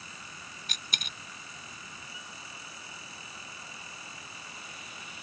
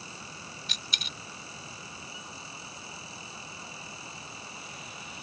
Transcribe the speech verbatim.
(no speech)